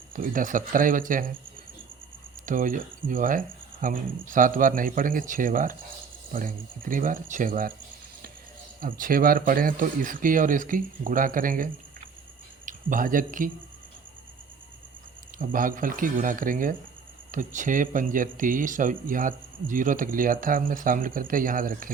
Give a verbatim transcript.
तो इधर सत्रह ही बचे हैं। तो जो है हम सात बार नहीं पढ़ेंगे, छः बार पढ़ेंगे। कितनी बार? छः बार। अब छः बार पढ़ें तो इसकी और इसकी गुणा करेंगे, भाजक की और भागफल की गुणा करेंगे। तो छः पंजे तीस और यहाँ जीरो तक लिया था हमने, शामिल करते यहाँ रखेंगे।